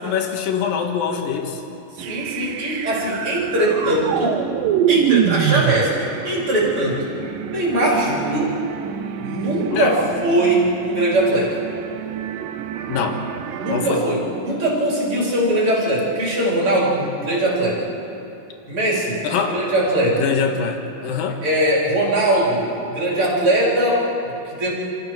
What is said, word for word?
Mas Cristiano Ronaldo no auge deles. Sim, sim. E assim, entretanto, entretanto, a chave é essa. Entretanto, Neymar Júnior nunca foi um grande atleta. Não. Nunca foi. foi. Nunca conseguiu ser um grande atleta. Cristiano Ronaldo, grande atleta. Messi, uh-huh. grande atleta. Grande atleta. Uh-huh. É, Ronaldo, grande atleta. Que teve